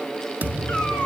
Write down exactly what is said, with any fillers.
(no speech)